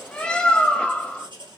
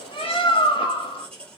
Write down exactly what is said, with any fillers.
(no speech)